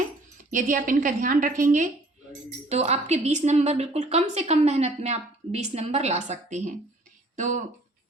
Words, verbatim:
यदि आप इनका ध्यान रखेंगे तो आपके बीस नंबर बिल्कुल कम से कम मेहनत में आप बीस नंबर ला सकते हैं। तो